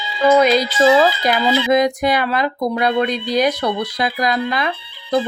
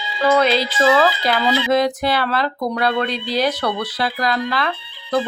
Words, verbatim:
তো এই তো কেমন হয়েছে আমার কুমড়া বড়ি দিয়ে সবুজ শাক রান্না। তো